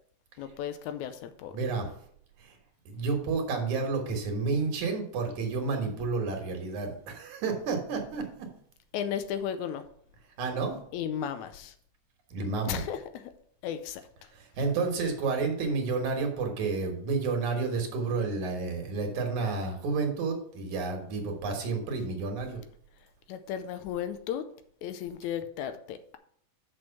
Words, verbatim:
No puedes cambiar ser pobre. Mira, yo puedo cambiar lo que se me hinchen porque yo manipulo la realidad. En este juego no. Ah, ¿no? Y mamas. Y mamas. Exacto. Entonces, cuarenta y millonario porque millonario descubro la, la eterna juventud y ya vivo para siempre y millonario. La eterna juventud es inyectarte